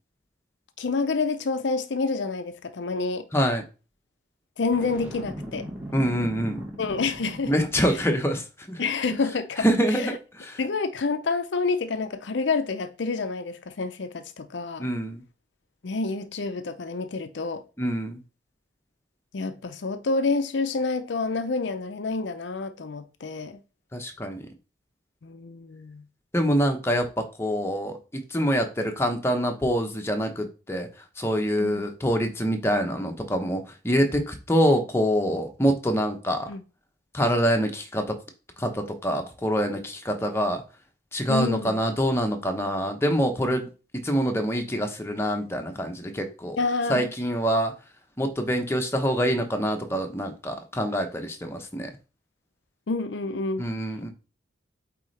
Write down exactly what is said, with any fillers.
気まぐれで挑戦してみるじゃないですか、たまに。はい。全然できなくて。うんうんうん。うん。めっちゃわかります。なんか、すごい簡単そうにっていうか、なんか軽々とやってるじゃないですか、先生たちとか。うん。ね、YouTube とかで見てると、うん。やっぱ相当練習しないとあんな風にはなれないんだなと思って。確かに。うん。でもなんかやっぱこう、いつもやってる簡単なポーズじゃなくって、そういうん。う倒立みたいなのとかも入れていくと、こう、もっとなんか、うん。体への効き方、方とか、心への効き方が違うのかうん。な、どうなのかな、でもこれ、いつものでもいい気がするな、みたいな感じで結構、最あ近はもっと勉強した方がいいのかなとか、なんか考えたりしてますね。あ、うんうんううん。ん。